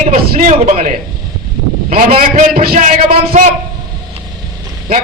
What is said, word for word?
Ke basliw ke bangale. Nomor belakang percaya ke bangsa.